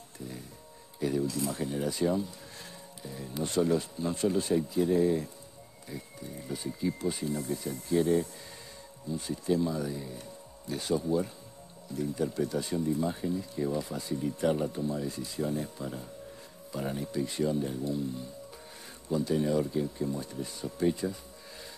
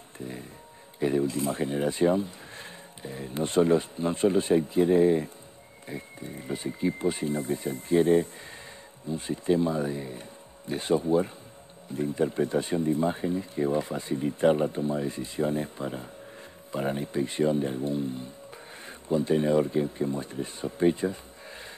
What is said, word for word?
este, es de última generación. Eh, no solo, no solo se adquiere este, los equipos, sino que se adquiere un sistema de, de software de interpretación de imágenes que va a facilitar la toma de decisiones para, para la inspección de algún contenedor que, que muestre sospechas.